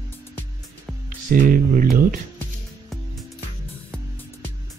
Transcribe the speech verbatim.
Save, reload.